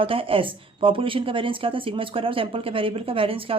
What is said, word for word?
होता है S. Population का वेरिएंस क्या था, सिग्मा स्क्वायर, और सैंपल के वेरिएबल का वेरिएंस क्या